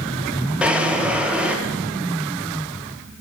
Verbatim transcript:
(no speech)